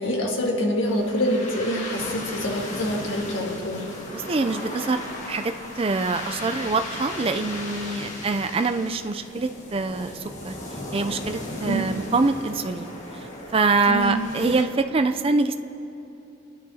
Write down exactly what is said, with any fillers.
إيه الآثار الجانبية على طول اللي بتلاقيها حسيتِ ظهر ظهرت عليكِ على طول؟ بُصّي، هي مش بتظهر حاجات آثار واضحة، لإني آآ أنا مش مشكلة سُكّر، هي مشكلة إمم. مقاومة أنسولين، تمام. فهي الفكرة نفسها إن جسمي